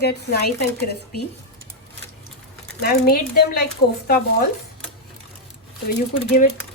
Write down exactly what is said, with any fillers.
gets nice and crispy. I've made them like kofta balls, so you could give it